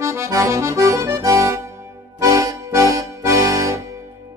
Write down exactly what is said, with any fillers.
(no speech)